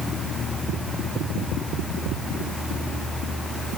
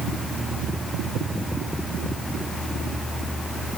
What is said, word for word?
(no speech)